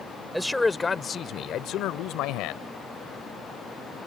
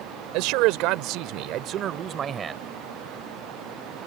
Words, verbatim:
As sure as God sees me, I'd sooner lose my hand.